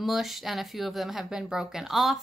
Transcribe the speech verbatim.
mushed and a few of them have been broken off.